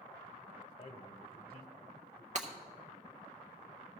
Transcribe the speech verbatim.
I will dig.